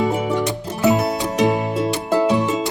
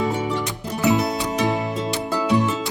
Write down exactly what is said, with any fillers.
(no speech)